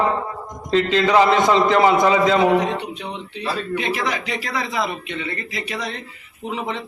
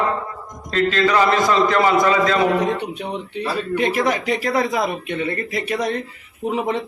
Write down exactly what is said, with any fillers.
हे टेंडर आम्ही सांगतो माणसाला द्या म्हणून तुमच्यावरती ठेकेदार ठेकेदारीचा आरोप केलेला आहे की ठेकेदारी पूर्णपणे